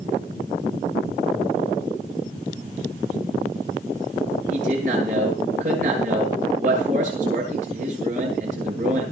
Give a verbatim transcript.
He did not know, could not know, what force was working to his ruin and to the ruin